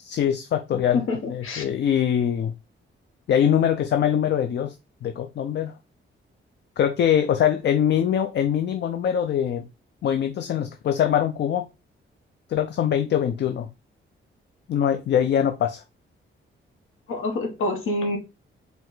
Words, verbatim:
Sí, es factorial. es, y, y hay un número que se llama el número de Dios, de God Number. Creo que, o sea, el, el, mínimo, el mínimo número de movimientos en los que puedes armar un cubo, creo que son veinte o veintiuno. No hay, de ahí ya no pasa. O, o, o si